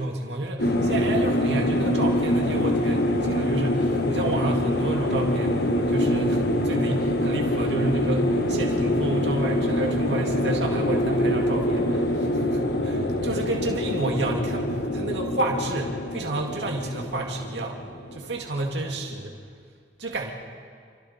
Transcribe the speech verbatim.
这种情况，就是现在 A I 就很厉害，就那个照片那些，我天，真的就是你像网上很多种照片，就是最近很离谱的，就是那个谢霆锋、张柏芝还有陈冠希在上海外滩拍张照片，就是跟真的一模一样。你看他那个画质非常，就像以前的画质一样，就非常的真实，就感。